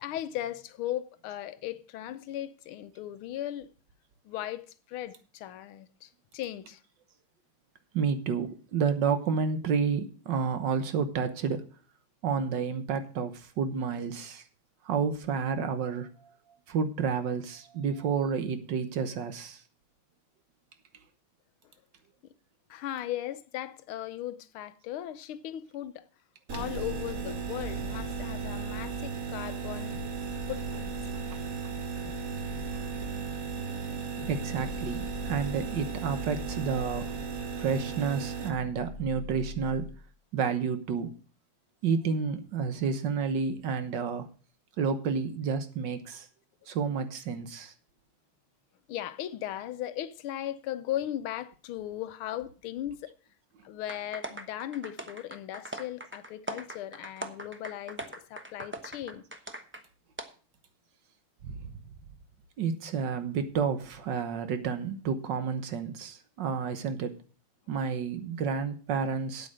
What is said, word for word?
I just hope uh, it translates into real widespread cha- change. Me too. The documentary uh, also touched on the impact of food miles, how far our food travels before it reaches us. Ha, yes, that's a huge factor. Shipping food all over the world must have a massive carbon footprint. Exactly, and it affects the freshness and nutritional value too. Eating uh, seasonally and uh, locally just makes so much sense. Yeah, it does. It's like uh, going back to how things were done before industrial agriculture and globalized supply chain. It's a bit of a return to common sense, uh, isn't it? My grandparents